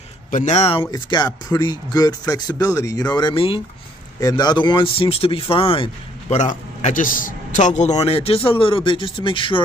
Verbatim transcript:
But now it's got pretty good flexibility, you know what I mean? And the other one seems to be fine. But I, I just toggled on it just a little bit just to make sure